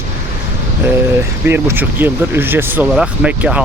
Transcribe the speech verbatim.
bir buçuk yıldır ücretsiz olarak Mekke